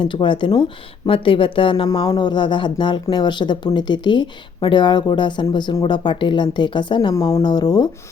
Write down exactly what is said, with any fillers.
ಹಂಚ್ಕೊಳತ್ತೇನು. ಮತ್ತು ಇವತ್ತು ನಮ್ಮ ಮಾವನವ್ರದಾದ ಹದಿನಾಲ್ಕನೇ ವರ್ಷದ ಪುಣ್ಯತಿಥಿ. ಮಡಿವಾಳಗೌಡ ಸಣ್ಣ ಬಸವನಗೌಡ ಪಾಟೀಲ್ ಅಂತ ಕಸ ನಮ್ಮ ಮಾವನವರು.